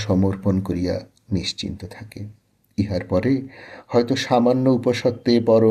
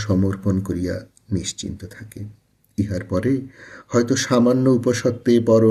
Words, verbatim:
সমর্পণ করিয়া নিশ্চিন্ত থাকে। ইহার পরে হয়তো সামান্য উপসত্ত্বে পর